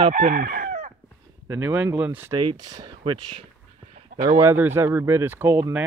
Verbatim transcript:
Up in the New England states, which their weather's every bit as cold and